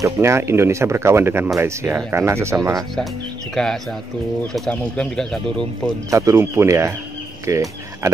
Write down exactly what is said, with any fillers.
Joknya Indonesia berkawan dengan Malaysia, iya, karena sesama juga satu sesama Muslim juga satu rumpun. Satu rumpun ya. Oke. Ada